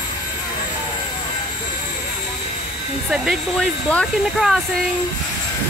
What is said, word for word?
He said big boy's blocking the crossing.